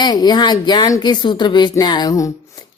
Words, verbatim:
यहाँ ज्ञान के सूत्र बेचने आया हूँ।